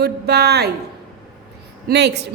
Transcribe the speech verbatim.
goodbye. Next.